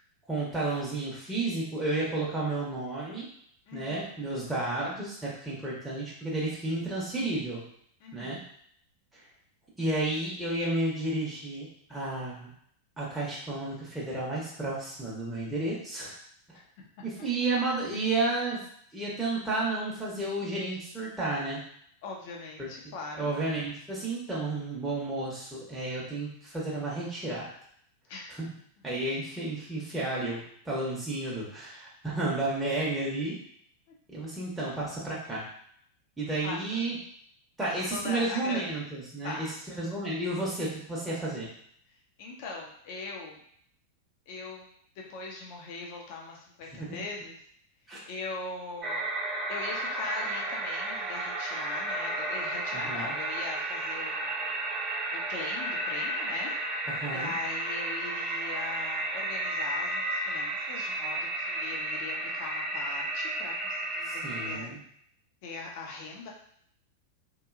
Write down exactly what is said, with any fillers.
com um talãozinho físico, eu ia colocar o meu nome, uhum. né? Meus dados, né? Porque é importante, porque daí ele fica intransferível, uhum. né? E aí eu ia me dirigir à, à Caixa Econômica Federal mais próxima do meu endereço e ia, ia, ia tentar não fazer o gerente surtar, né? Obviamente, porque, claro. Obviamente. Tipo assim, então, bom moço, é, eu tenho que fazer uma retirada. Aí a gente enfiar ali o talãozinho do, da Meg ali. Eu assim, então, passa pra cá. E daí... Ah. Tá, esses primeiros momentos, né? Tá. Esses primeiros momentos. E você, o que você ia fazer? Então, eu, eu, depois de morrer e voltar umas cinquenta vezes, eu, eu ia ficar ali também, ia retirar, né? Eu ia retirar, uhum. eu ia fazer o, o claim do prêmio, né? Uhum. E aí eu iria organizar as minhas finanças de modo que eu iria aplicar uma parte para conseguir ter a, a renda